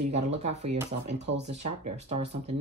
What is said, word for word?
You got to look out for yourself and close this chapter. Start something new.